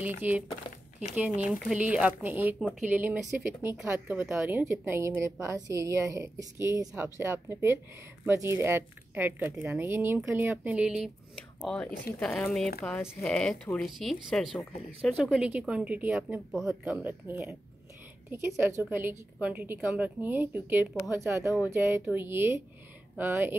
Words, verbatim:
लीजिए, ठीक है। नीम खली आपने एक मुट्ठी ले ली। मैं सिर्फ इतनी खाद का बता रही हूँ जितना ये मेरे पास एरिया है, इसके हिसाब से आपने फिर मज़ीद ऐड ऐड करते जाना। ये नीम खली आपने ले ली और इसी तरह मेरे पास है थोड़ी सी सरसों खली। सरसों खली की क्वांटिटी आपने बहुत कम रखनी है, ठीक है। सरसों खली की क्वांटिटी कम रखनी है क्योंकि बहुत ज़्यादा हो जाए तो ये